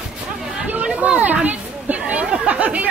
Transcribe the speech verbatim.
You want to go?